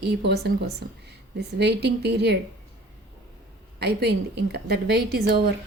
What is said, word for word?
ఈ పర్సన్ కోసం this waiting period అయిపోయింది, ఇంకా దట్ వెయిట్ ఈజ్ ఓవర్.